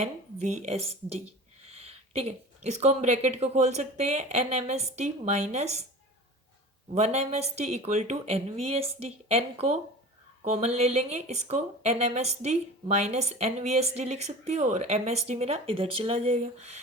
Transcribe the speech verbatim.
N V S D. ठीक है, इसको हम ब्रैकेट को खोल सकते हैं, N M S D minus one M S D equal to N V S D. N को कॉमन ले लेंगे, इसको N M S D minus N V S D लिख सकती हो और एम एस डी मेरा इधर चला जाएगा।